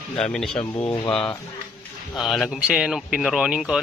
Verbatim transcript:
Dami na siyang bunga. Uh, Nag-umpisa yan nung pinroning ko.